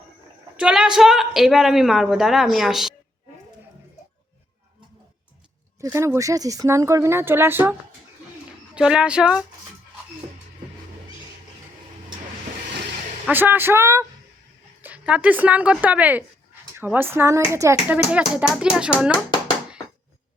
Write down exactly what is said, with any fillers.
চলে আসো, এবার আমি মারবো, দাঁড়া আমি আসি। তুই এখানে বসে আছিস, স্নান করবি না? চলে আসো, চলে আসো, আসো আসো, তাড়াতাড়ি স্নান করতে হবে। সবার স্নান হয়ে গেছে, একটা বেজে গেছে, তাড়াতাড়ি আসো। অন্য